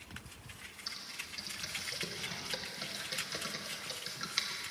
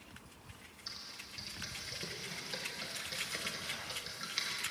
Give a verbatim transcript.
(no speech)